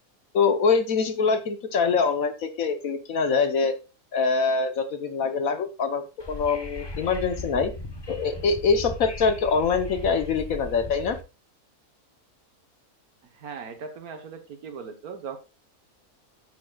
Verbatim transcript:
তো ওই জিনিসগুলা কিন্তু চাইলে অনলাইন থেকে easily কিনা যায়, যে আহ, যতদিন লাগে লাগুক, আমার তো কোনো ইমার্জেন্সি নাই। তো এ- এ- এইসব ক্ষেত্রে আর কি অনলাইন থেকে ইজিলি কেনা যায়, তাই না? হ্যাঁ, এটা তুমি আসলে ঠিকই বলেছো।